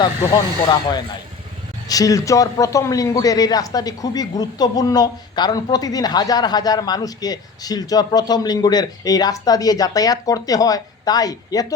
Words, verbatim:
গ্রহণ করা হয় নাই। শিলচর প্রথম লিঙ্গুরের এই রাস্তাটি খুবই গুরুত্বপূর্ণ, কারণ প্রতিদিন হাজার হাজার মানুষকে শিলচর প্রথম লিঙ্গুরের এই রাস্তা দিয়ে যাতায়াত করতে হয়। তাই এত